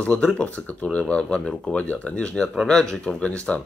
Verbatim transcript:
Злодрыповцы, которые вами руководят, они же не отправляют жить в Афганистан